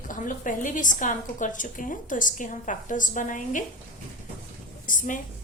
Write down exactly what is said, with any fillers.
हम लोग पहले भी इस काम को कर चुके हैं, तो इसके हम फैक्टर्स बनाएंगे। इसमें